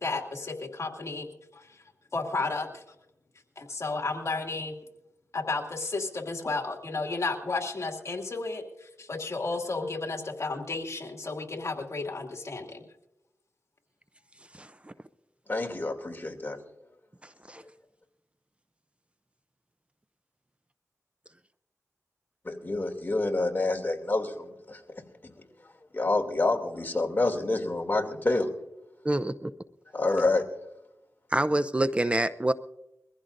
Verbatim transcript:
that specific company or product. And so I'm learning about the system as well. You know, you're not rushing us into it, but you're also giving us the foundation so we can have a greater understanding. Thank you, I appreciate that. But you, you and uh, NASDAQ knows y'all, y'all gonna be something else in this room, I can tell. All right. I was looking at what